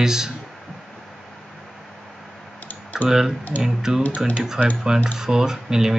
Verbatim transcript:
is twelve into twenty-five point four millimeters.